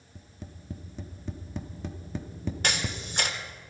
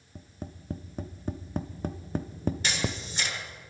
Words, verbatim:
(no speech)